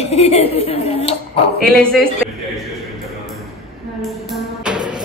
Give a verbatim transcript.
Él es este.